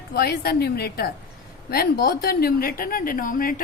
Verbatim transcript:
twice the numerator when both the numerator and denominator